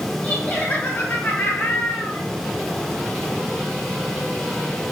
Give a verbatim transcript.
(no speech)